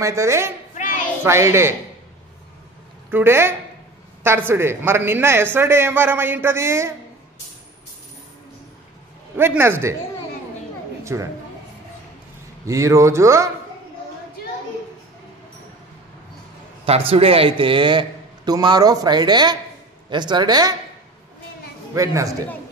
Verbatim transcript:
Friday. Today Thursday. మరి నిన్న yesterday ఏం వారం అయి ఉంటుంది? వెడ్నెస్డే. చూడండి, ఈరోజు థర్స్డే అయితే టుమారో ఫ్రైడే, ఎస్టర్డే వెడ్నెస్డే.